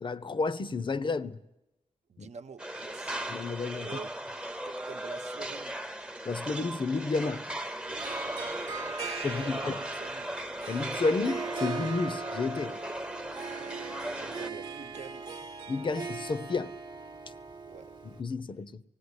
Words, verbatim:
La Croatie, c'est Zagreb. Dynamo. Dynamo Zagreb. La Slovénie, c'est Ljubljana. La Lituanie, c'est Vilnius. J'ai été. Bulgarie, c'est Sofia. Une cousine qui s'appelle Sofia.